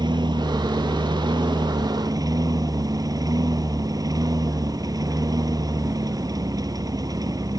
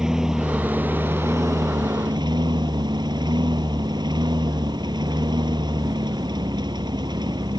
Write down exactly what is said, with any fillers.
(no speech)